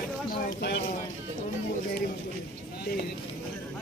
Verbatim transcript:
మూడు